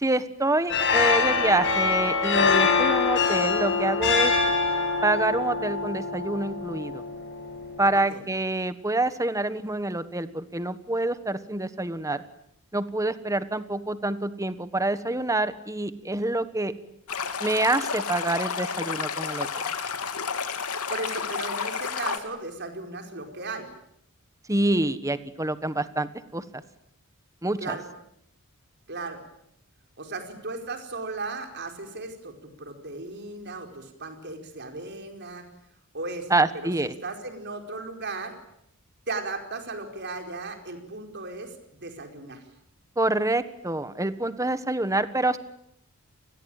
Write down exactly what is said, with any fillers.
Si estoy, eh, de viaje y estoy en un hotel, lo que hago es pagar un hotel con desayuno incluido, para que pueda desayunar ahí mismo en el hotel, porque no puedo estar sin desayunar. No puedo esperar tampoco tanto tiempo para desayunar y es lo que me hace pagar el desayuno con el hotel. Por ejemplo, en este caso, desayunas lo que hay. Sí, y aquí colocan bastantes cosas, Claro, muchas. claro. O sea, si tú estás sola, haces esto, tu proteína o tus pancakes de avena o esto, pero Así si es. estás en otro lugar, te adaptas a lo que haya, el punto es desayunar. Correcto. El punto es desayunar, pero